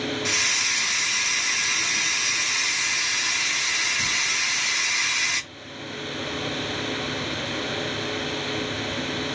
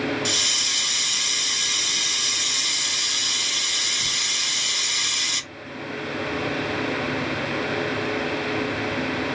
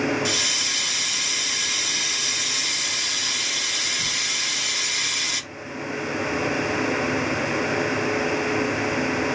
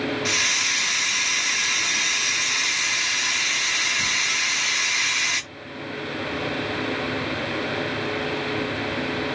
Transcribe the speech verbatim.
(no speech)